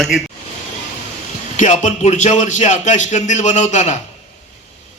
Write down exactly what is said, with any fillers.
सांगितलं की आपण पुढच्या वर्षी आकाश कंदील बनवताना